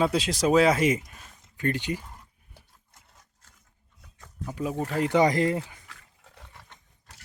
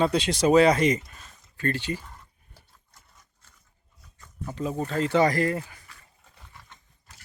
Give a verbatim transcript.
तशी सवय आहे फीडची. आपला गोठा इथं आहे.